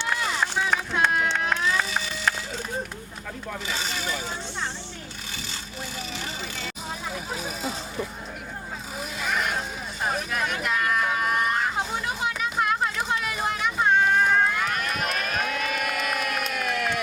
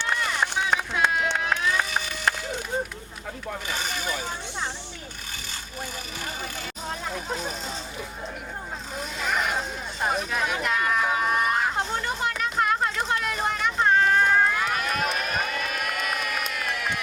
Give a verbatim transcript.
มานะคะพี่บอยไปไหนพี่บอยลูกสาวนั่นสิอวยแล้วอวยแล้วพอละสวัสดีจ้าขอบคุณทุกคนนะคะขอทุกคนรวยๆนะคะ